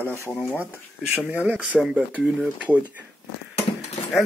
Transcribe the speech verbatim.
telefonomat, és ami a legszembetűnőbb, hogy